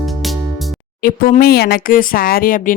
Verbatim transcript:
எப்போவுமே எனக்கு சாரீ அப்படின்னு